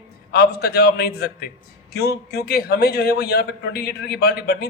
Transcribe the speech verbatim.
आप उसका जवाब नहीं दे सकते। क्यों? क्योंकि हमें जो है वो यहाँ पे ट्वेंटी लीटर की बाल्टी भरनी